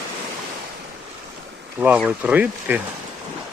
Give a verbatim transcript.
плавають рибки.